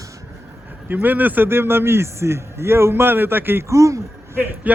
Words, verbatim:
І ми не сидимо на місці. Є у мене такий кум.